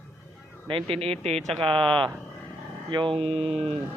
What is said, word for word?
nineteen eighty, tsaka yung